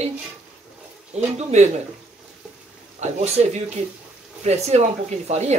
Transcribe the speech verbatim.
indo mesmo. Aí você viu que precisa um pouquinho de farinha.